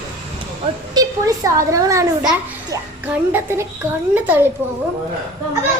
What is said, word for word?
ഒട്ടിപ്പൊളി സാധനങ്ങളാണ് ഇവിടെ. കണ്ടത്തിന് കണ്ണ് തള്ളിപ്പോകും.